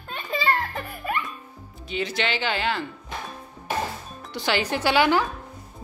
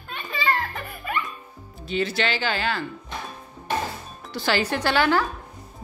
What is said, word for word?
गिर जाएगा यान, तो सही से चला ना।